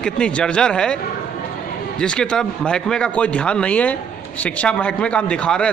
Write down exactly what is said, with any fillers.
कितनी जर्जर है, जिसकी तरफ महकमे का कोई ध्यान नहीं है। शिक्षा महकमे का हम दिखा रहे हैं